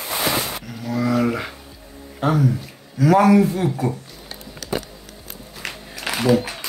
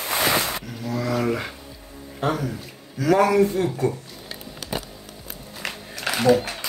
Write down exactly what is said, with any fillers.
Voilà. Hum, magnifique. Bon.